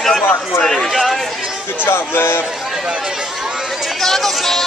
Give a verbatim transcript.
Good job, Liv.